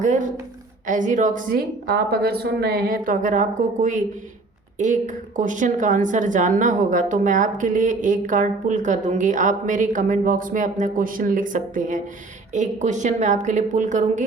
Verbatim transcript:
अगर एजी रॉक्स जी आप अगर सुन रहे हैं तो अगर आपको कोई एक क्वेश्चन का आंसर जानना होगा तो मैं आपके लिए एक कार्ड पुल कर दूंगी। आप मेरे कमेंट बॉक्स में अपना क्वेश्चन लिख सकते हैं। एक क्वेश्चन मैं आपके लिए पुल करूंगी।